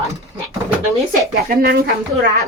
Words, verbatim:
เนี่ยอยู่ตรงนี้เสร็จอยากก็นั่งทำธุระ